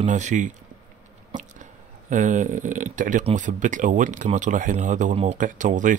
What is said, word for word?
هنا في التعليق مثبت الأول كما تلاحظون، هذا هو الموقع توظيف